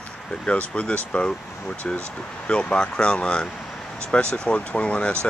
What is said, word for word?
that goes with this boat, which is built by Crown Line, especially for the twenty-one S